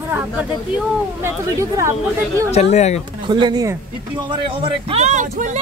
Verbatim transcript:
खराब कर देती हूँ मैं तो वीडियो खराब कर देती हूँ। चलने आगे खुले नहीं है इतनी ओवर ओवर एक्टिंग।